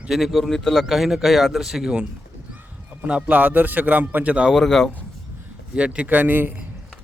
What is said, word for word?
जेणेकरून इथला काही ना काही आदर्श घेऊन आपण आपला आदर्श ग्रामपंचायत आवरगाव या ठिकाणी